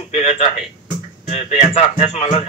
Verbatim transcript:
उपयोगाचं आहे. तर याचा अभ्यास मला